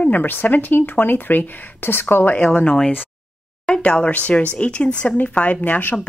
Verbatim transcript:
number seventeen twenty-three, Tuscola, Illinois. five dollar Series eighteen seventy-five National